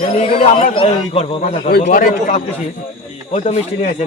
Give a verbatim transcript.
আমরা করবো ওই ঘরে ওই তো মিষ্টি নিয়ে